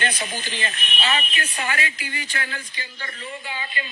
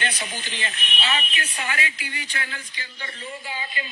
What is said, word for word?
सबूत नहीं है। आपके सारे टीवी चैनल्स के अंदर लोग आके